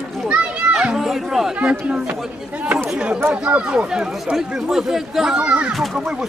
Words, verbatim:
Мужчина, дайте вопрос. Без вас, вы только мы